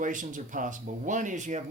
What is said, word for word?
situations are possible. One is you have